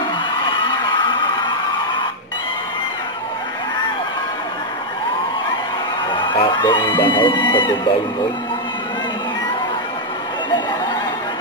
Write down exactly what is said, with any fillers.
Update ng bahaw sa Dubai Mall.